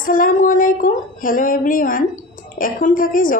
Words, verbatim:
আসসালামু আলাইকুম, hello everyone. এখন থাকে